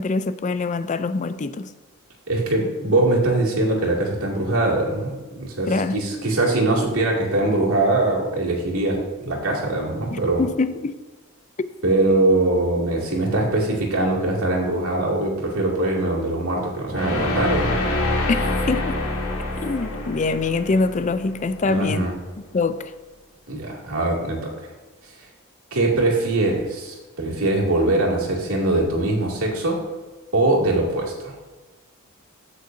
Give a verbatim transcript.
se pueden levantar los muertitos. Es que vos me estás diciendo que la casa está embrujada, ¿no? O sea, Claro. quiz- quizás si no supiera que está embrujada, elegiría la casa, ¿no? Pero, pero eh, si me estás especificando que va a estar embrujada, yo prefiero pues irme donde los muertos que no sean embrujados. Bien, bien, entiendo tu lógica. Está Ajá. bien. Toca. Ya, ahora me toca. ¿Qué prefieres? ¿Prefieres volver a nacer siendo de tu mismo sexo o del opuesto?